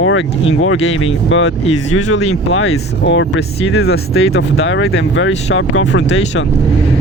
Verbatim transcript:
or in wargaming, but it usually implies or precedes a state of direct and very sharp confrontation